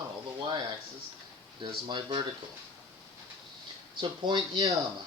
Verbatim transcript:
The y-axis, there's my vertical. So point M.